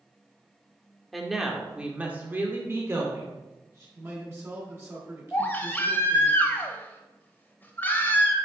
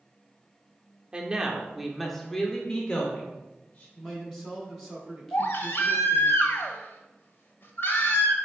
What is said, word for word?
And now we must really be going. Might himself have suffered acute physical pain